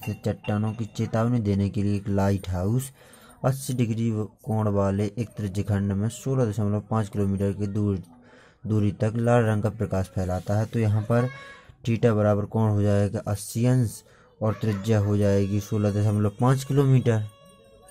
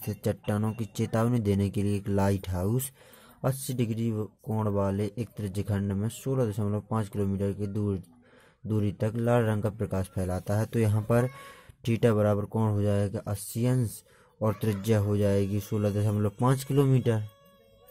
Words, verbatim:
फिर चट्टानों की चेतावनी देने के लिए एक लाइट हाउस अस्सी डिग्री कोण वाले एक त्रिज्यीय खंड में सोलह दशमलव पाँच किलोमीटर की दूर दूरी तक लाल रंग का प्रकाश फैलाता है। तो यहाँ पर थीटा बराबर कोण हो जाएगा अस्सी अंश और त्रिज्या हो जाएगी सोलह दशमलव पाँच किलोमीटर।